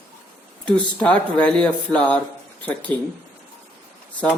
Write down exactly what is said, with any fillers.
To start Valley of Flower trekking, some